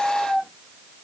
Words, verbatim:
(no speech)